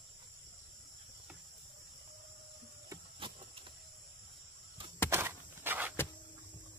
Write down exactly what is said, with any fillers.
(no speech)